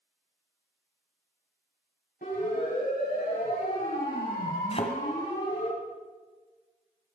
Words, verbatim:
(no speech)